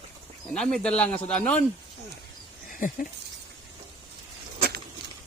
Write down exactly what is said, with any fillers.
Nami dala nga sudanon.